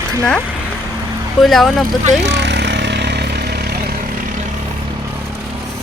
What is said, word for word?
Na? Hulaw na butoy.